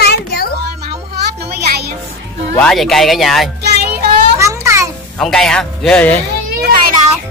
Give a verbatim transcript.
Em giữ. Rồi mà không hết nó mới gầy. Quá trời cây cả nhà ơi. Cây ơ. Không cây. Không cây hả? Ghê vậy. Có cây đâu.